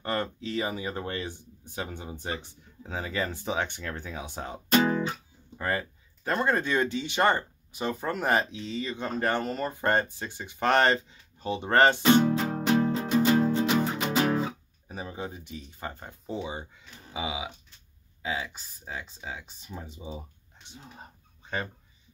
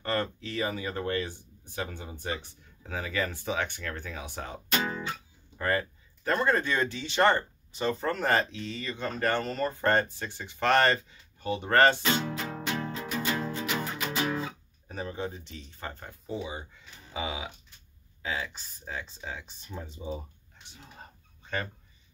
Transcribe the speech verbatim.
Uh, E on the other way is seven seven six, and then again, still Xing everything else out. All right. Then we're going to do a D sharp. So from that E, you come down one more fret, six six five, hold the rest, and then we'll go to D, five five four, uh, X, X, X. Might as well X it all out. Okay.